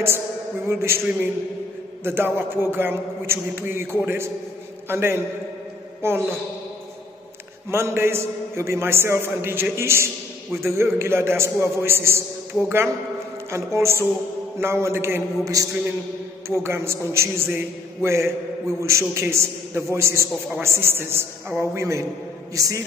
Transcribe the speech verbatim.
We will be streaming the Dawah program, which will be pre-recorded, and then on Mondays it will be myself and D J Ish with the regular Diaspora Voices program, and also now and again we will be streaming programs on Tuesday where we will showcase the voices of our sisters, our women. You see.